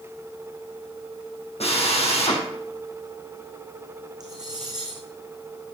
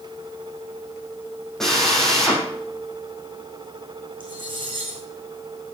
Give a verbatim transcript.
(no speech)